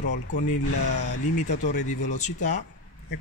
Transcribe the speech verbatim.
con il limitatore di velocità